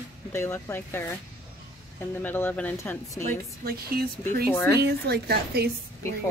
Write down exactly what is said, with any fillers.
They look like they're in the middle of an intense sneeze. Like, like he's pre-sneeze, like that face before.